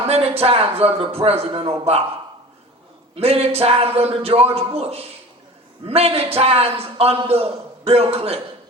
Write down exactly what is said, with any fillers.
Many times under President Obama, many times under George Bush, many times under Bill Clinton.